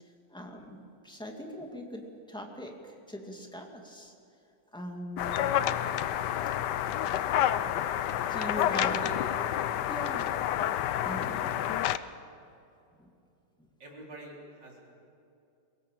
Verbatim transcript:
Um, so I think it'll be a good topic to discuss. Um, do you have everybody has